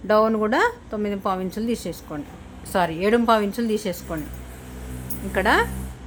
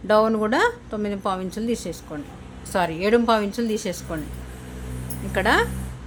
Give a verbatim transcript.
Down కూడా తొమ్మిది పావు ఇంచులు తీసేసుకోండి, సారీ ఏడు పావు ఇంచులు తీసేసుకోండి. ఇక్కడ